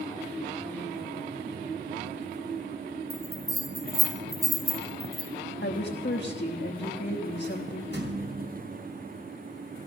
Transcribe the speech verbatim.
I was thirsty and you gave me something.